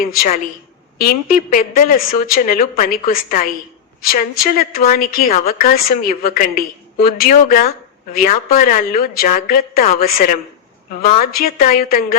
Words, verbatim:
పాటించాలి. ఇంటి పెద్దల సూచనలు పనికొస్తాయి. చంచలత్వానికి అవకాశం ఇవ్వకండి. ఉద్యోగ, వ్యాపారాల్లో జాగ్రత్త అవసరం. బాధ్యతాయుతంగా